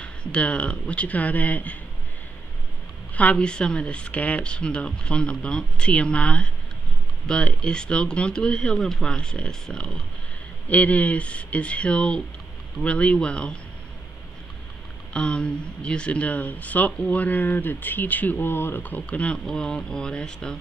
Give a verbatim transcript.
the what you call that, probably some of the scabs from the from the bump, T M I, but it's still going through the healing process. So it is is healed really well. Um, using the salt water, the tea tree oil, the coconut oil, all that stuff.